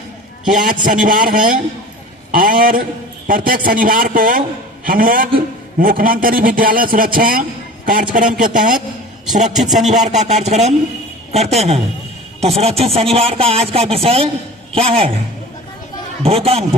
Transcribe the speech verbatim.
कि आज शनिवार है और प्रत्येक शनिवार को हम लोग मुख्यमंत्री विद्यालय सुरक्षा कार्यक्रम के तहत सुरक्षित शनिवार का कार्यक्रम करते हैं। तो सुरक्षित शनिवार का आज का विषय क्या है? भूकंप।